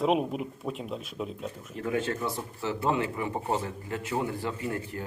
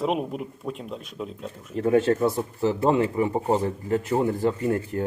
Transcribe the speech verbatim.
ролл будуть потім далі доліпляти вже. І, до речі, якраз от даний прийом показує, для чого не можна пінити